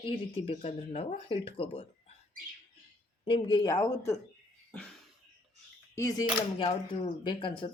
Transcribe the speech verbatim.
ಈ ರೀತಿ ಬೇಕಾದರೂ ನಾವು ಇಟ್ಕೋಬೋದು. ನಿಮಗೆ ಯಾವುದು ಈಸಿ, ನಮ್ಗೆ ಯಾವುದು ಬೇಕನ್ಸುತ್ತೆ